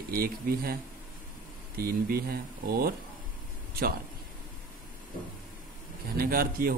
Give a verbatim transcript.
एक भी है, तीन भी है और चार भी। कहने का अर्थ ये